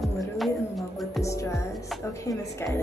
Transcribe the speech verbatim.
I'm literally in love with this dress. Okay, Miss Skyler.